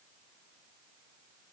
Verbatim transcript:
(no speech)